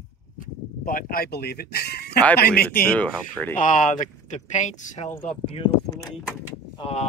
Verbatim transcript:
but I believe it. I believe I mean, it too. How pretty. Uh, the, the paint's held up beautifully. Uh,